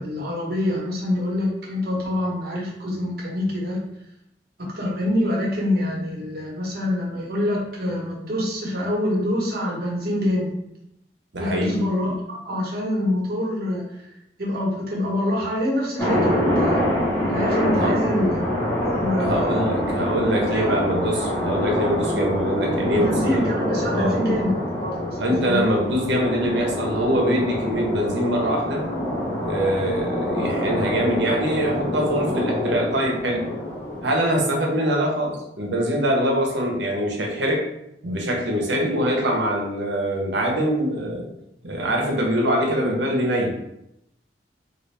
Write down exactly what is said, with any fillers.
العربية مثلا يقول لك أنت طبعا عارف الجزء الميكانيكي ده أكتر مني، ولكن يعني ال- مثلا لما يقول لك ما تدوس في أول دوسة على البنزين جامد، ده لا دوس حقيقي. بالراحة عشان الموتور يبقى تبقى بالراحة. هي نفس الفكرة، أنت عارف أنت عايز اه الموتور هقول لك هقول لك ليه بقى ما تدوس هقول لك ليه ما تدوس جامد، هقول لك يعني ايه بنزين بتسيب. كمان، بيسحب بنزين اه جامد. انت لما بتدوس جامد إيه اللي بيحصل؟ هو بيدي كميه بنزين مره واحده، آه، يحقنها جامد يعني، يحطها في غرفه الاحتراق. طيب حلو، هل انا هستفاد منها؟ لا خالص. البنزين ده اغلبه اصلا يعني مش هيتحرق بشكل مثالي، وهيطلع مع ال- العادم. آه، آه، عارف انت بيقولوا عليه كده بالبلدي ني.